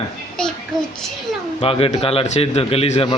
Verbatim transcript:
బాగా కాలాడు చేద్దాం గలీజ్గా